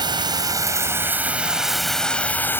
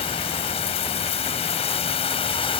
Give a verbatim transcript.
(no speech)